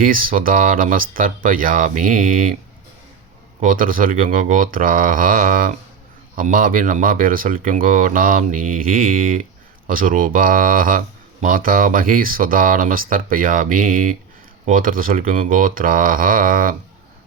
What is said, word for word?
ஈஸ்வதா நமஸ்தர்ப்பயாமி. கோத்திர சொல்லிக்கோங்க. கோத்ராக. அம்மாவின் அம்மா பேரை சொல்லிக்கோங்க. நாம் நீஹி. அசுரூபாக. மாதா மகீஸ்வதா நமஸ்தர்ப்பயாமி. கோத்திரத்தை சொல்லிக்கோங்க. கோத்ராக.